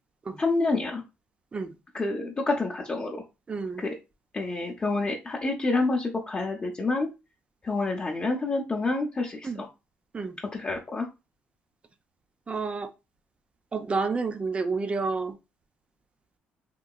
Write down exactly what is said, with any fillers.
응. 삼 년이야. 응. 그 똑같은 과정으로. 응. 그 에, 병원에 일주일에 한 번씩 꼭 가야 되지만 병원을 다니면 삼 년 동안 살 수 있어. 응. 응. 어떻게 할 거야? 어, 어, 나는 근데 오히려